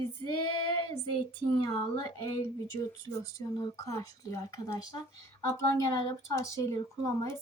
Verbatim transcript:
Bizi zeytinyağlı el vücut losyonu karşılıyor arkadaşlar. Ablam genelde bu tarz şeyleri kullanmayı